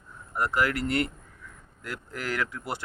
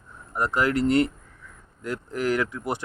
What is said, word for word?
അതൊക്കെ ഇടിഞ്ഞ് electric post